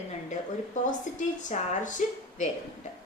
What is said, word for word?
വരുന്നുണ്ട്, ഒരു positive charge വരുന്നുണ്ട്.